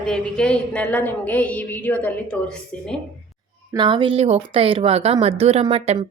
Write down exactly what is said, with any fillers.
ದೇವಿಗೆ ಇದನ್ನೆಲ್ಲ ನಿಮಗೆ ಈ ವಿಡಿಯೋದಲ್ಲಿ ತೋರಿಸ್ತೀನಿ. ನಾವಿಲ್ಲಿ ಹೋಗ್ತಾ ಇರುವಾಗ ಮದ್ದೂರಮ್ಮ ಟೆಂಪ್